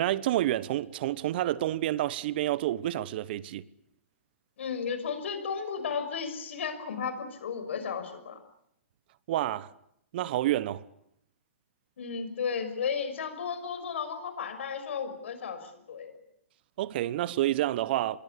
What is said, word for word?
原来这么远，从从从它的东边到西边要坐五个小时的飞机。嗯，你从最东部到最西边恐怕不止五个小时吧。哇，那好远哦。嗯，对，所以像多伦多坐到温哥华大概需要五个小时左右。OK，那所以这样的话，